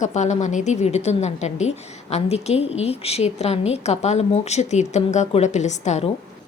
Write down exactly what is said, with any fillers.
కపాలం అనేది విడుతుందంటండి. అందుకే ఈ క్షేత్రాన్ని కపాల మోక్ష తీర్థంగా కూడా పిలుస్తారు.